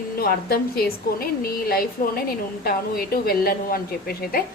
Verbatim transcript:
నిన్ను అర్థం చేసుకొని నీ లైఫ్లోనే నేను ఉంటాను, ఎటు వెళ్ళను అని చెప్పేసి అయితే